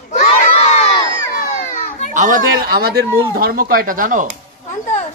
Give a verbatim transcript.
আমাদের আমাদের মূল ধর্ম কয়টা জানো?